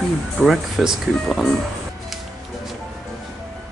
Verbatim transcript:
Breakfast coupon.